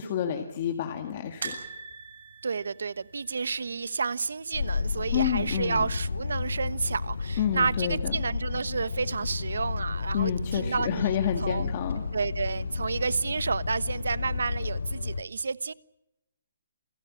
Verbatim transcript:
数的累积吧，应该是。对的对的，毕竟是一项新技能，所以还是要嗯嗯。熟能生巧。嗯，那这个技对的。能真的是非常实用啊，然后嗯，确实，听到也很健你从康。对对，从一个新手到现在慢慢地有自己的一些经